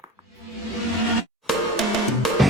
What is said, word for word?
(no speech)